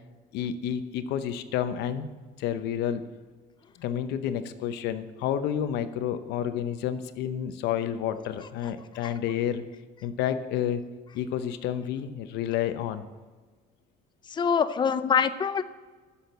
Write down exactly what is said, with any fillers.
e- e- ecosystem and survival. Coming to the next question, how do you microorganisms in soil, water, uh, and air impact uh, ecosystem we rely on? So, uh, microorganisms